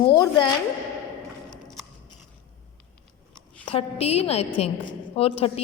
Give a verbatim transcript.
more than thirteen I think or thirteen